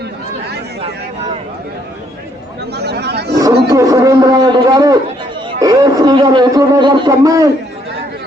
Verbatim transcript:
సురేంద్ర రెడ్డి గారు ఏసీ గారు ఎస్ఓ గారు కమ్మాయి